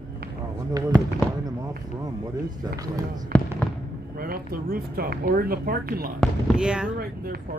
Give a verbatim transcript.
I wonder where they're flying them off from. What is that place? Right off the rooftop or in the parking lot. Yeah. They're right in their parking lot.